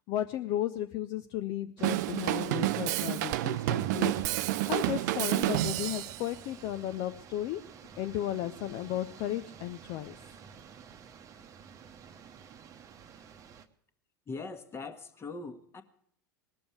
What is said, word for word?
Watching Rose refuses to leave just because Victor's driving makes me feel. At this point, the movie has quietly turned a love story into a lesson about courage and choice. Yes, that's true.